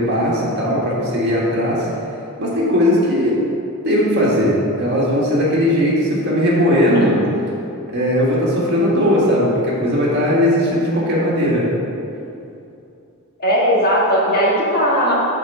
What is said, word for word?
passo e tal, para conseguir ir atrás. Mas tem coisas que tenho que fazer. Elas vão ser daquele jeito, se eu ficar me remoendo, é, eu vou estar sofrendo à toa, sabe? Porque a coisa vai estar existindo de qualquer maneira. É, exato. E aí que tá